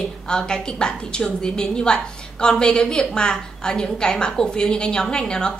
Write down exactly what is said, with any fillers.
uh, cái kịch bản thị trường diễn biến như vậy. Còn về cái việc mà uh, những cái mã cổ phiếu, những cái nhóm ngành nào nó